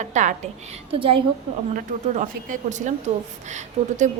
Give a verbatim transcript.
আটটা আটে। তো যাই হোক আমরা টোটোর অপেক্ষায় করছিলাম, তো টোটোতে